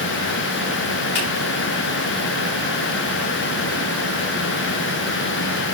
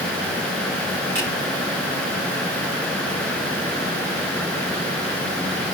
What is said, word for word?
(no speech)